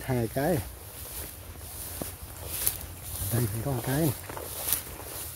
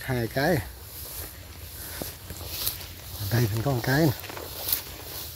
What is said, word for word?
hai cái, đây cũng có một cái này.